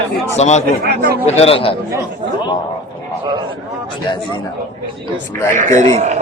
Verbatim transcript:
سماكم بخير الحال. يا زينة بسم الله الكريم.